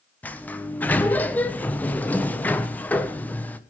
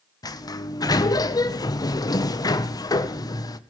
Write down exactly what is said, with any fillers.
(no speech)